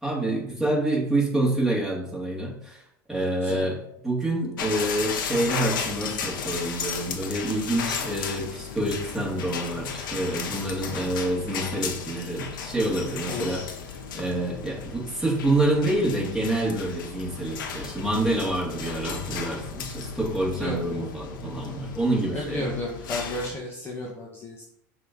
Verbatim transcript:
Abi güzel bir quiz konusuyla geldim sana yine. Ee, bugün e, şeyler hakkında çok soracağım. Böyle ilginç e, psikolojik sendromlar, işte bunların e, zihinsel etkileri şey olabilir mesela. e, ya, bu, sırf bunların değil de genel böyle zihinsel etkiler. İşte Mandela vardı bir ara hatırlarsın. İşte Stockholm Evet. sendromu falan, falan var. Onun gibi Evet, şeyler. yok yok. Ben böyle şeyleri seviyorum abi.